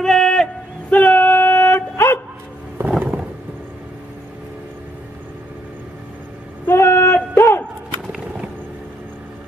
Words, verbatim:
Salute up! Salute down!